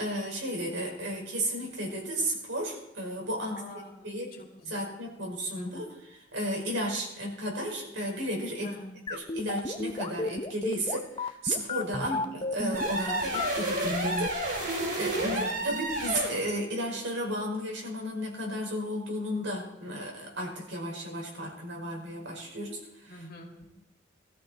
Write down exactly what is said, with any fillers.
Eee, şey dedi, eee, "Kesinlikle" dedi, "spor, eee, bu A! anksiyeteyi Çok güzel. düzeltme konusunda, eee, ilaç, eee, kadar, eee, bire bir Hı hı. etkilidir. İlaç ne kadar etkiliyse spor da aynı, eee, oranda etkilidir." dedi. Eee, tabii biz, eee, ilaçlara bağımlı yaşamanın ne kadar zor olduğunun da, eee, artık yavaş yavaş farkına varmaya başlıyoruz. Hı hı.